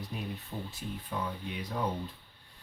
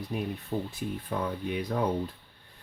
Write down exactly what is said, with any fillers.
He's nearly forty-five years old.